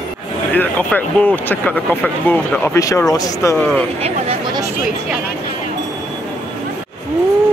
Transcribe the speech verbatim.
The Confect booth, check out the Confect booth, the official roaster. 哎，我的我的水下来了。